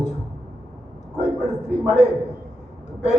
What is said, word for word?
કોઈ પણ સ્ત્રી મળે તો